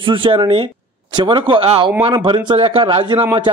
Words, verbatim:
చూశానని చివరకు ఆ అవమానం భరించలేక రాజీనామా